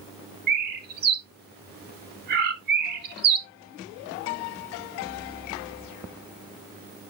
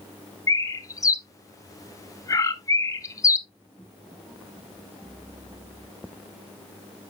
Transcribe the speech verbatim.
(no speech)